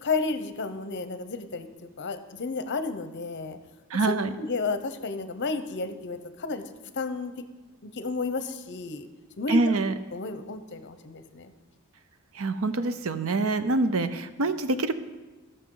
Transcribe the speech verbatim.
帰れる時間もね、なんかずれたりっていうか、あ全然あるので、そういうはい。意味では確かになんか毎日やるって言われたらかなりちょっと負担的に思いますし、ちょ無え理だなと思え。い思っちゃうかもしれないですね。いや、ほんとですよね。なので、毎日できる